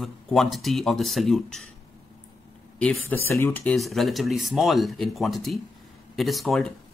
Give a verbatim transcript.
quantity of the solute. If the solute is relatively small in quantity, it is called